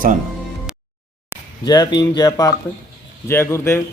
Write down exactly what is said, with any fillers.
ਸਨ। ਜੈ ਭੀਮ, ਜੈ ਭਾਰਤ, ਜੈ ਗੁਰਦੇਵ।